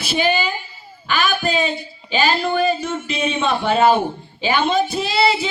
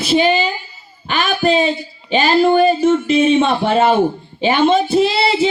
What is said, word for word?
છે આ પેજ એનું એ દૂધ ડેરીમાં ભરાવું એમાંથી